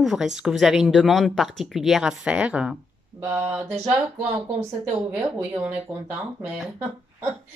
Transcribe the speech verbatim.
Est-ce que vous avez une demande particulière à faire? Bah, déjà, quand, comme c'était ouvert, oui, on est content, mais